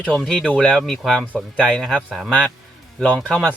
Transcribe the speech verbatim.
ผู้ชมที่ดูแล้วมีความสนใจนะครับสามารถลองเข้ามา